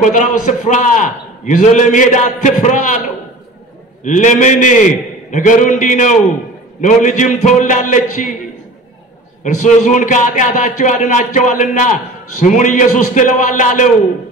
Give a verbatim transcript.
ቆጥራው ስፍራ ይዞ ለመሄድ አትፍራ ነው ለምን ነገሩ እንዲህ ነው ነው ልጅም ተወልዳለች እርሱ ሕዝቡን ከኃጢአታቸው ያድናቸዋልና ስሙን ኢየሱስ ትለዋለህ አለው